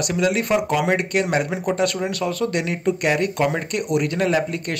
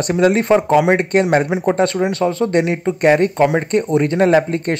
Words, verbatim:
Similarly, for COMEDK and management quota students also, they need to carry COMEDK original application